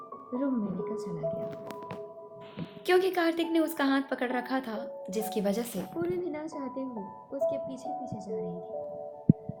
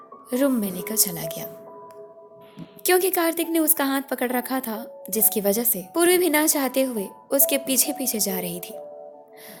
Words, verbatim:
Room में लेकर चला गया। क्योंकि कार्तिक ने उसका हाथ पकड़ रखा था, जिसकी वजह से पूर्वी भी ना चाहते हुए उसके पीछे पीछे जा रही थी।